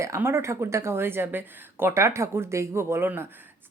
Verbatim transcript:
আমারও ঠাকুর দেখা হয়ে যাবে। কটা ঠাকুর দেখবো বলো না?